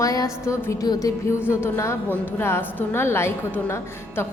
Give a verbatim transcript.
সময় আসতো ভিডিওতে ভিউজ হতো না, বন্ধুরা আসতো না, লাইক হতো না, তখন